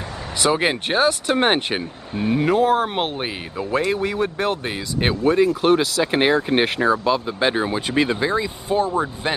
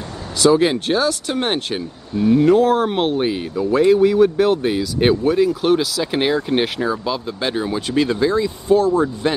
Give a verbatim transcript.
So again, just to mention, normally the way we would build these, it would include a second air conditioner above the bedroom, which would be the very forward vent